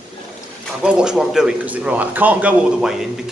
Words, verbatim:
I've got to watch what I'm doing because right, I can't go all the way in because